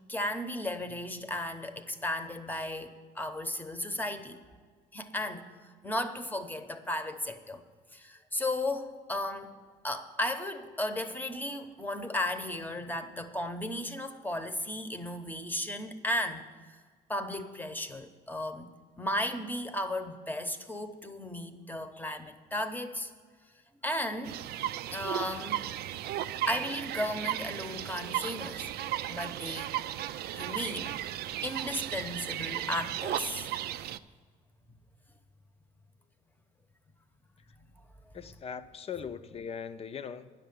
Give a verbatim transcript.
can be leveraged and expanded by our civil society, and not to forget the private sector. So, um, uh, I would uh, definitely want to add here that the combination of policy, innovation, and public pressure um, might be our best hope to meet the climate targets. And um, I believe government alone can't save us, but they remain indispensable actors. Yes, absolutely. And, uh, you know,